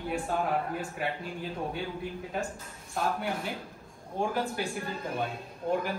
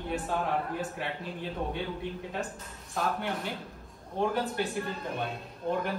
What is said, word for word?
ESR, RPS, creatinine, ये तो हो गए रूटीन के टेस्ट। साथ में हमने ऑर्गन स्पेसिफिक करवाए, ऑर्गन